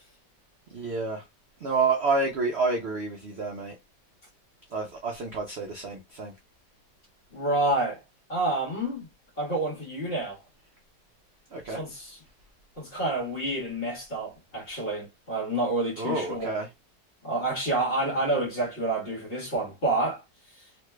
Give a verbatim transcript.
Yeah. No, I, I agree. I agree with you there, mate. I I think I'd say the same thing. Right. Um, I've got one for you now. This Okay. one's, one's kind of weird and messed up, actually. But I'm not really too Oh, sure. okay. Uh, actually, I, I I know exactly what I'd do for this one, but